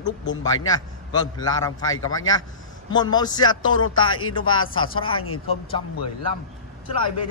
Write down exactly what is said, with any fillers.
đúc bốn bánh nha. Vâng, la răng phay các bác nhá. Một mẫu xe Toyota Innova sản xuất hai nghìn không trăm mười lăm. Trước lại bên